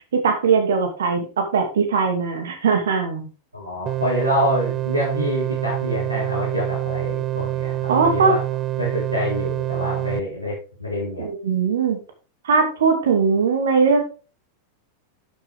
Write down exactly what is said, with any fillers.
พี่ตั๊กเรียนเกี่ยวกับไซน์ออกแบบดีไซน์มา อ๋อพอจะเล่าเรื่องที่พี่ตั๊กเรียนได้ไหมว่าเกี่ยวกับอะไรพวกเนี้ยอ๋อที่ถ้าว่าไม่สนใจอยู่แต่ว่าไม่ไม่ไม่ได้เรียนอืมถ้าพูดถึงในเรื่อง